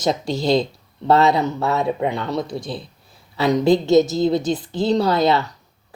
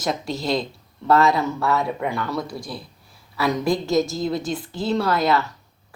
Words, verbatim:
शक्ति है, बारंबार प्रणाम तुझे। अनभिज्ञ जीव जिसकी माया,